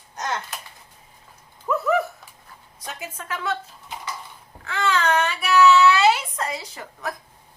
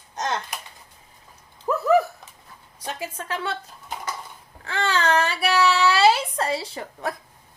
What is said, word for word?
Ah. Woohoo! Sakit sa kamot. Ah, guys. Ay, shoot.